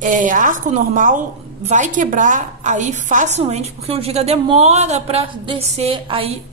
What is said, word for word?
é, arco normal vai quebrar aí facilmente, porque o giga demora para descer aí